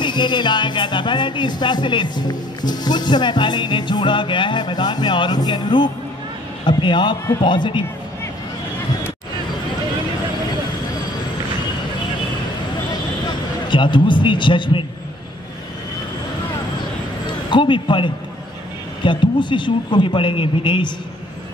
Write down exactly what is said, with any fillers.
के लिए लाया गया था पेनल्टी स्पेशलिस्ट। कुछ समय पहले इन्हें छोड़ा गया है मैदान में और उनके अनुरूप अपने आप को पॉजिटिव क्या दूसरी जजमेंट को भी पढ़े, क्या दूसरी शूट को भी पढ़ेंगे विदेश